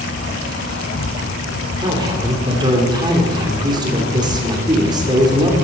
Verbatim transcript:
Ah, but during time time feasting like this like these, there is no